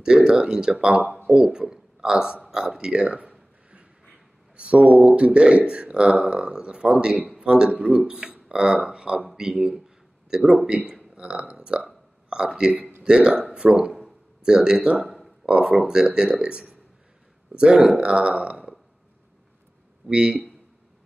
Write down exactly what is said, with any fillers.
data in Japan open as R D F. So to date, uh, the funding funded groups uh, have been developing uh, the R D F data from their data or from their databases. Then uh, we